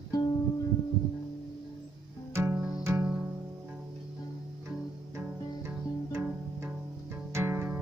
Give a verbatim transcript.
(no speech)